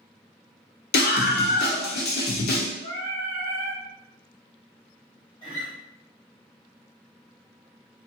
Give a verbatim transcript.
(no speech)